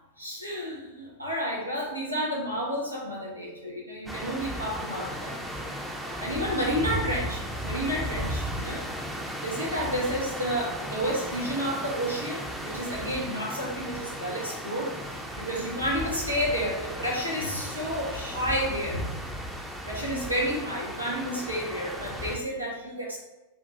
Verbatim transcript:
All right, well, these are the marvels of Mother Nature. You know, you can only talk about them. And even Marina Trench, Marina Trench. They say that this is the lowest region of the ocean, which is again not something which is well explored because you can't even stay there. The pressure is so high there. Pressure is very high. You can't even stay there. But they say that you get